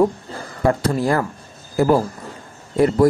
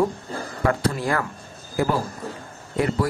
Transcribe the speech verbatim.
parthenium এবং এর বৈ